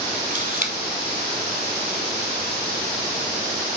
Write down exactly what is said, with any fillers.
(no speech)